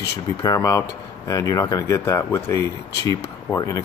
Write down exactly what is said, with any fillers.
should be paramount, and you're not going to get that with a cheap or inexpensive